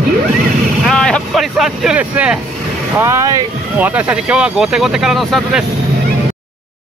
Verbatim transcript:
あーやっぱりさんじゅうですね。はい、もう私たち今日は後手後手からのスタートです。